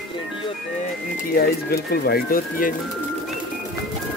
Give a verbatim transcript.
Ready होते हैं, इनकी आइज़ बिल्कुल वाइट होती है जी।